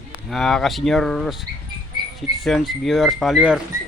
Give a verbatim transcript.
Mga ka-senior citizens, viewers, followers,